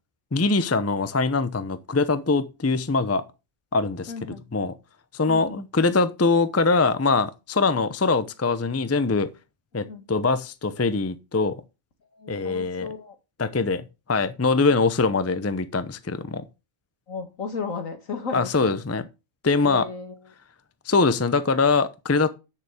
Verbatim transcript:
ギリシャの最南端のクレタ島っていう島があるんですけれどうん、も、そうん、うん、のクレタ島から、まあ、空の、空を使わずに全部、えっうん。と、バスとフェリーと、楽しえーそだけで、はい、ノルウェーのオスロまで全部行ったんですけれども。う。お、オスロまで、すごあ、い。そうですね。で、まあ、えそうですね。だから、クレタ